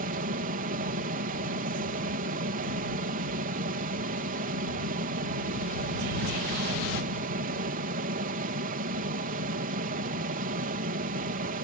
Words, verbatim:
(no speech)